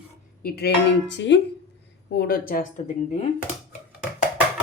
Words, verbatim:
ఈ ట్రే నుంచి ఊడొచ్చేస్తుందండి.